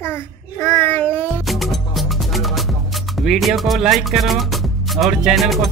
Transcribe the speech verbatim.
video को like करो और चैनल को